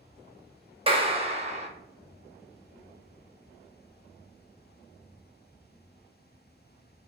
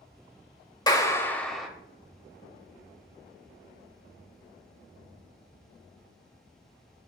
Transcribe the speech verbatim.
(no speech)